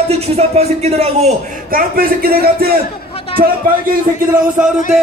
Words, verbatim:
같은 주사파 새끼들하고 깡패 새끼들 같은 저런 빨갱이 새끼들하고 싸우는데